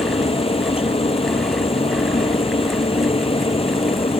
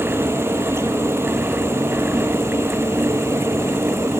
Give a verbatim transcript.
(no speech)